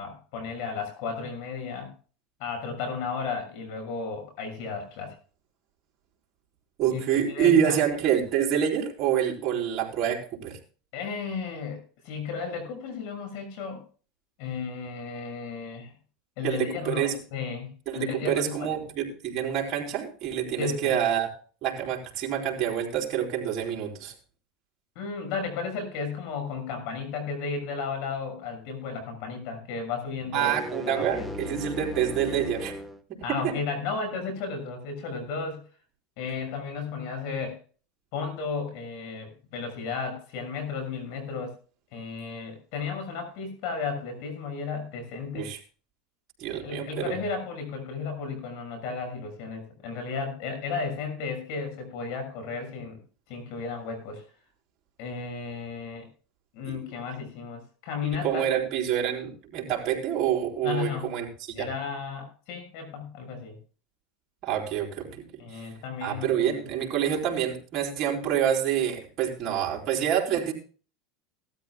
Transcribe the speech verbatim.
a ponerle a las cuatro y media a trotar una hora y luego ahí sí a dar clase. Ok, ¿Y tú ¿y tienes hacían qué? ¿El test de Ledger o, el, o la prueba de Cooper? Eh, sí, creo el de Cooper sí lo hemos hecho. Eh, el de El de Ledger Cooper no, es, sí. el de Ledger Cooper es como recuerdo. que tiene una cancha y le Sí, tienes sí, que sí. dar la ca- máxima cantidad de vueltas, creo que en doce minutos. Mm, dale, ¿cuál es el que es como con campanita, que es de ir de lado a lado al tiempo de la campanita, que va subiendo Ah, con una poco? wea, ese es el de test de Ledger. Ah, ok, da- no, entonces he hecho los dos, he hecho los dos. Eh, también nos ponía a hacer fondo, eh, velocidad, cien metros, mil metros. Eh, teníamos una pista de atletismo y era Uy, decente. Dios El, mío, el colegio pero... era público, el colegio era público, no, no te hagas ilusiones. En realidad era, era decente, es que se podía correr sin, sin que hubieran huecos. Eh, mm, ¿Qué ¿Y, más hicimos? y cómo era Caminata. el piso? ¿Era en, en tapete o, No, no, o en, como no. en silla? Era, sí, epa, algo así. Ah, ok, ok, ok, ok. Eh, Ah, pero también, bien, en mi colegio también me hacían pruebas de, pues no, pues sí de atletismo,